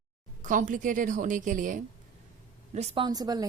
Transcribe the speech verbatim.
complicated होने के लिए रिस्पॉन्सिबल